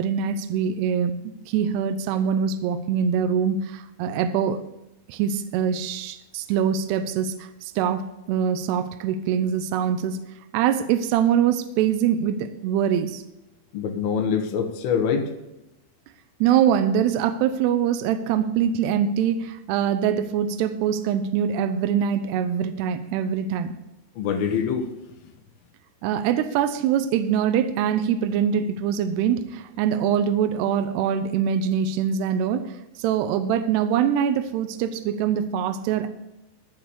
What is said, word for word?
Very nights we uh, he heard someone was walking in the room uh, above his uh, sh- slow steps, as soft, uh, soft cricklings, as sounds, as, as if someone was pacing with worries. But no one lifts up the stair, right? No one. There is upper floor was uh, completely empty. Uh, that the footstep was continued every night, every time, every time. What did he do? Uh, at the first, he was ignored it and he pretended it was a wind and the old wood or old imaginations and all. So, uh, but now one night the footsteps become the faster